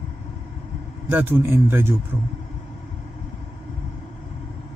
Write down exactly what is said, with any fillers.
That one in Radio Pro.